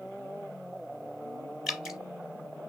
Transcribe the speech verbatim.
(no speech)